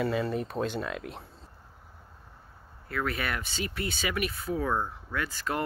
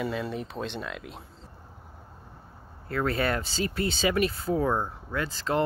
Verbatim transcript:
and then the poison ivy. Here we have C P seventy-four Red Skull